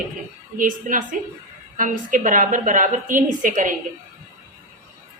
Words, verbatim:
ये इस तरह से हम इसके बराबर बराबर तीन हिस्से करेंगे।